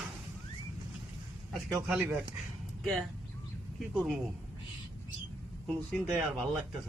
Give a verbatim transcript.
আজকেও খালি ব্যাগ কে কি করবো কোনো চিন্তায় আর ভালো লাগতেছে